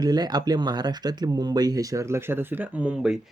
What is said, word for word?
आलेलं आहे आपल्या महाराष्ट्रातले मुंबई हे शहर लक्षात असू द्या मुंबई.